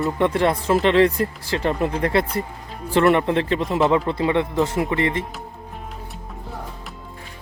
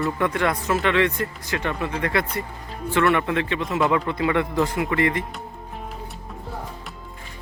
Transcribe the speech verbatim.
লোকনাথের আশ্রমটা রয়েছে সেটা আপনাদের দেখাচ্ছি। চলুন আপনাদেরকে প্রথম বাবার প্রতিমাটা দর্শন করিয়ে দিই।